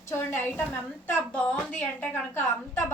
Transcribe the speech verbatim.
చూడండి ఐటమ్ ఎంత బాగుంది అంటే కనుక అంత